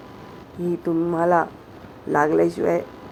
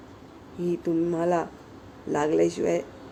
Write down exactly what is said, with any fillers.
ही तुम्हाला लागल्याशिवाय